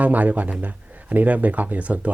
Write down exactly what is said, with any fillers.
มากมายไปกว่านั้นนะอันนี้เริ่มเป็นความเห็นส่วนตัว